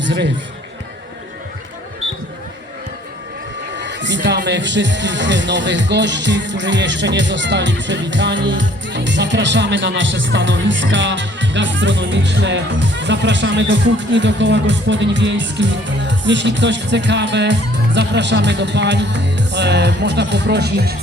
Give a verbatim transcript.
Witamy wszystkich nowych gości, którzy jeszcze nie zostali przywitani. Zapraszamy na nasze stanowiska gastronomiczne. Zapraszamy do kuchni, do koła gospodyń wiejskich. Jeśli ktoś chce kawę, zapraszamy do pań. E, można poprosić